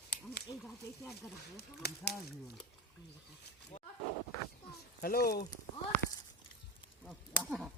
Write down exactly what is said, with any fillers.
hello